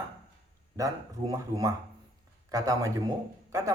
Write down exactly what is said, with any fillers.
dan rumah-rumah. Kata majemuk, kata